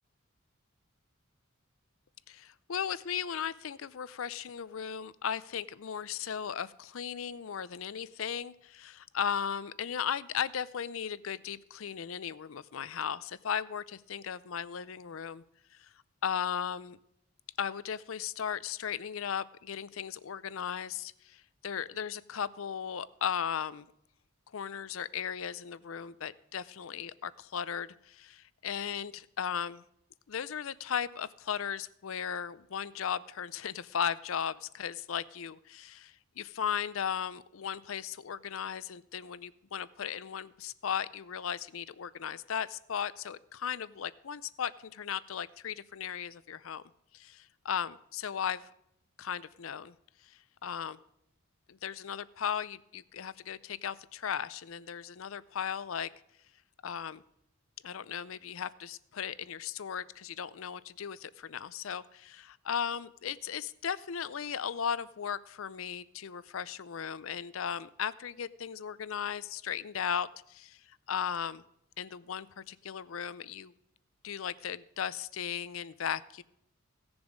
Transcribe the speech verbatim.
Well, with me, when I think of refreshing a room, I think more so of cleaning more than anything. Um, and you know, I I definitely need a good deep clean in any room of my house. If I were to think of my living room, um, I would definitely start straightening it up, getting things organized. There, there's a couple um, corners or areas in the room, but definitely are cluttered. And um, those are the type of clutters where one job turns into five jobs because, like you, you find um, one place to organize, and then when you want to put it in one spot, you realize you need to organize that spot. So it kind of like one spot can turn out to like three different areas of your home. Um, so I've kind of known. Um, there's another pile you you have to go take out the trash, and then there's another pile like um, I don't know, maybe you have to s- put it in your storage because you don't know what to do with it for now. So um, it's it's definitely a lot of work for me to refresh a room. And um, after you get things organized, straightened out, um, in the one particular room, you do like the dusting and vacuum